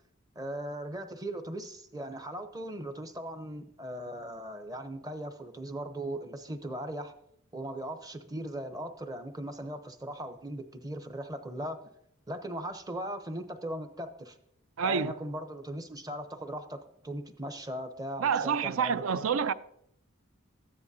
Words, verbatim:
آه رجعت فيه الاتوبيس، يعني حلاوته ان الاتوبيس طبعا آه يعني مكيف، والاتوبيس برضو الناس فيه بتبقى اريح وما بيقفش كتير زي القطر، يعني ممكن مثلا يقف في استراحه او اتنين بالكتير في الرحله كلها. لكن وحشته بقى في ان انت بتبقى متكتف، ايا يعني يكن برضو الاتوبيس مش هتعرف تاخد راحتك، تقوم تتمشى بتاع لا مش هتعرف صح تعمل صح، حاجه. اصل اقول لك